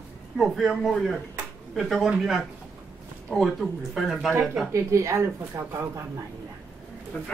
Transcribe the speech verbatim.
Mo fia mo ia. E te wani aki. O e tuku e whainga dai ata. Te te te ale whakau kau ka mai la.